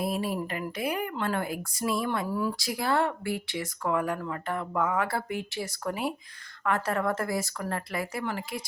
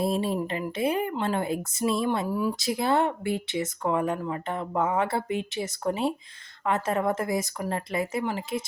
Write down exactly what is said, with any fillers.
Main ఏంటంటే, మనం ఎగ్స్‌ని మంచిగా బీట్ చేసుకోవాలనమాట. బాగా బీట్ చేసుకొని, ఆ తర్వాత వేసుకున్నట్లయితే మనకి